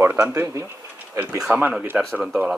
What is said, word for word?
Importante, tío, el pijama no quitárselo en toda la